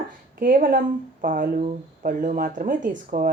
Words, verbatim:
కేవలం పాలు పళ్ళు మాత్రమే తీసుకోవాలి.